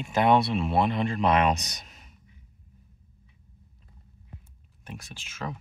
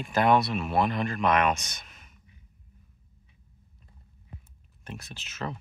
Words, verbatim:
eight thousand one hundred miles. Thinks it's true.